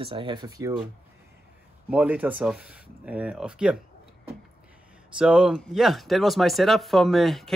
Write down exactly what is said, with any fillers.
I have a few more liters of, uh, of gear. So yeah, that was my setup from uh,